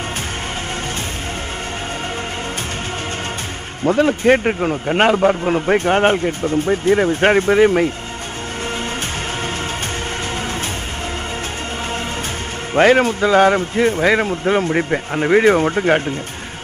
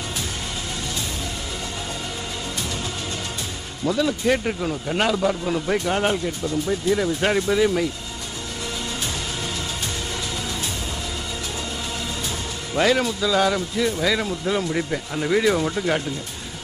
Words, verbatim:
முதல்ல கேட்டிருக்கணும். கண்ணால் பார்ப்பதும் போய் காதால் கேட்பதும் போய் தீர விசாரிப்பதே மெய். வைரமுத்தில் ஆரம்பிச்சு வைரமுத்தில் முடிப்பேன். அந்த வீடியோவை மட்டும் காட்டுங்க.